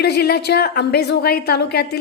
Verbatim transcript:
जिल्ह्याच्या अंबेजोगाई तालुक्यातील